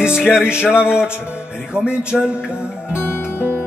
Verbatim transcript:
Si schiarisce la voce e ricomincia il canto.